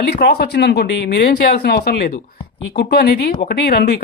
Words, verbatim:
మళ్ళీ క్రాస్ వచ్చింది అనుకోండి, మీరేం చేయాల్సిన అవసరం లేదు. ఈ కుట్టు అనేది ఒకటి రెండు